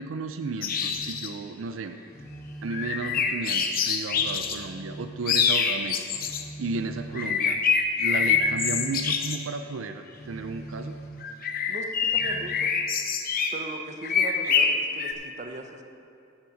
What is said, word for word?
conocimientos, si yo, no sé, a mí me dieron la oportunidad, soy abogado de Colombia, o tú eres abogado de México, y vienes a Colombia, ¿la ley cambia mucho como para poder tener un caso? No sé si cambia mucho, pero lo que sí es una realidad es que necesitarías